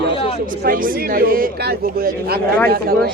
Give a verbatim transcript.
Spicy na ye.